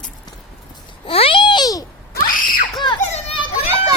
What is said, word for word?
Ay!